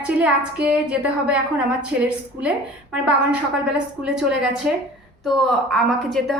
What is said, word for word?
actually আজকে যেতে হবে এখন আমার ছেলের স্কুলে, মানে বাবান সকালবেলা স্কুলে চলে গেছে, তো আমাকে যেতে